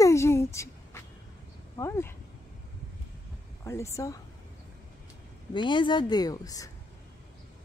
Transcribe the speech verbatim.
linda, gente. Olha. Olha só. Benza a Deus.